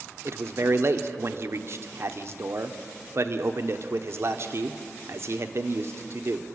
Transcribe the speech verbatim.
It was very late when he reached Hattie's door, but he opened it with his latchkey, as he had been used to do.